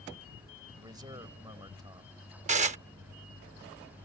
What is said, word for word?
"Reserve," murmured Tom.